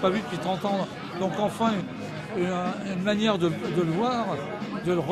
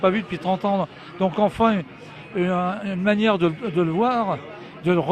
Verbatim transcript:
Pas vu depuis trente ans. Donc enfin, une, une manière de, de le voir, de le